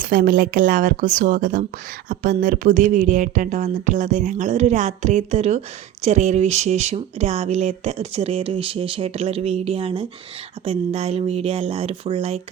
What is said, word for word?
ഫാമിലിയിലേക്ക് എല്ലാവർക്കും സ്വാഗതം. അപ്പോൾ ഇന്നൊരു പുതിയ വീഡിയോ ആയിട്ടാണ് വന്നിട്ടുള്ളത്. ഞങ്ങളൊരു രാത്രിയത്തെ ഒരു ചെറിയൊരു വിശേഷം, രാവിലത്തെ ഒരു ചെറിയൊരു വിശേഷമായിട്ടുള്ളൊരു വീഡിയോ ആണ്. അപ്പോൾ എന്തായാലും വീഡിയോ എല്ലാവരും ഫുള്ളായി